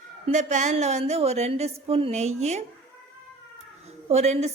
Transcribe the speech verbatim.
இந்த பேனில் வந்து ஒரு ரெண்டு ஸ்பூன் நெய், ஒரு ரெண்டு